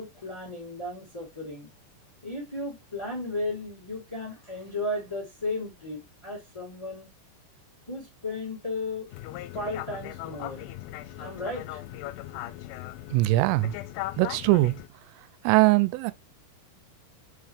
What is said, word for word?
planning than suffering. If you plan well, you can enjoy the same trip as someone who spent uh, You wait to the five upper times level of more. the International I'm right. Terminal for your departure. Yeah, The Jetstar that's flight true. connects And